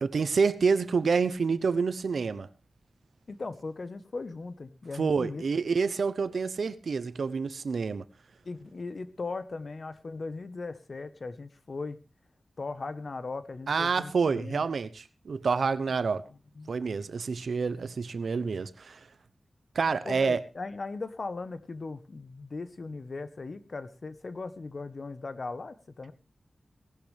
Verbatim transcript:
Eu tenho certeza que o Guerra Infinita eu vi no cinema. Então, foi o que a gente foi junto, hein? Guerra Foi. Infinita. E esse é o que eu tenho certeza que eu vi no cinema. E, e, e Thor também, acho que foi em dois mil e dezessete, a gente foi. Thor Ragnarok, a gente foi Ah, ver no foi, cinema. realmente. O Thor Ragnarok. Foi mesmo. Assisti ele, assisti ele mesmo. Cara, Ô, mas é. ai- ainda falando aqui do, desse universo aí, cara, você gosta de Guardiões da Galáxia também?